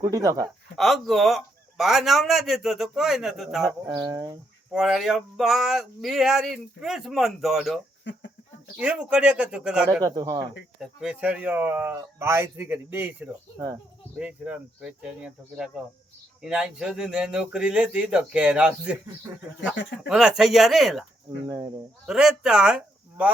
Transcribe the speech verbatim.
કુટી તો ખા અગો બા નામ ના દેતો તો કોઈ નતો થાપો પોળારી બા બિહારી પેસ મન દોડો એવું કરે કે તું કદા કરે તો હા પેછરિયો બાઈથી કરી બેસરો હા બેસરો પેછરિયો ઠોકરા કો ઇના જોદુ ને નોકરી લેતી તો કે રાજ ઓલા થઈ રે લા રે રેતા